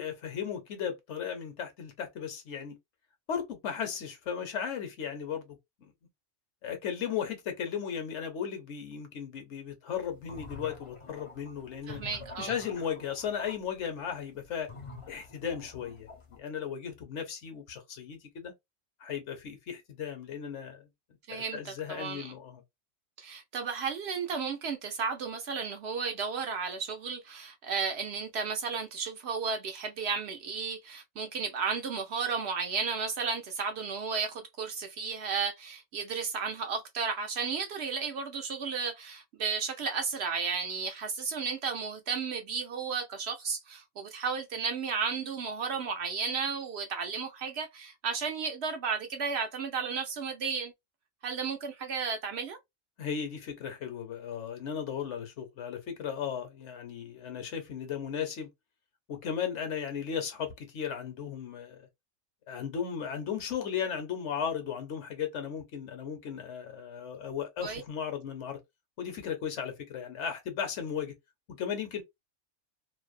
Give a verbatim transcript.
أفهّمه كده بطريقة من تحت لتحت، بس يعني برضُك ما حسّش، فمش عارف يعني برضُك أكلّمه حتّة أكلّمه يم أنا باقول لِك بي يمكن ب ب بيتهرّب منّي دلوقتي وباتهرّب منّه، لإن فاهماك مش آه. عايز المواجهة، أصل أنا أي مواجهة معاه هيبقى فيها احتدام شوية، يعني أنا لو واجهته بنَفْسي وبشخصيتي كده هيبقى في في احتدام، لإن أنا ت ت فهمتك زهقان طبعًا. منّه آه. طب هل أنت ممكن تساعده مثلًا إن هو يدوّر على شغل، آآ إن أنت مثلًا تشوف هو بيحب يعمل إيه، ممكن يبقى عنده مهارة معيّنة مثلًا تساعده إن هو ياخد كورس فيها، يدرس عنها أكتر، عشان يقدر يلاقي برضه شغل بشكل أسرع، يعني حسّسه إن أنت مهتم بيه هو كشخص، وبتحاول تنمّي عنده مهارة معيّنة وتعلّمه حاجة، عشان يقدر بعد كده يعتمد على نَفْسه ماديًا. هل ده ممكن حاجة تعملها؟ هي دي فكرة حلوة بقى آه، إن أنا أدوّر له على شغل، على فكرة آه، يعني أنا شايف إن ده مناسب، وكمان أنا يعني ليّا أصحاب كتير عندهم عندهم عندهم شغل يعني، عندهم معارض وعندهم حاجات أنا ممكن أنا ممكن آآ أوقّفه كويس. في معرض من المعارض، ودي فكرة كويسة على فكرة يعني، آه، هتبقى أحسن مواجهة، وكمان يمكن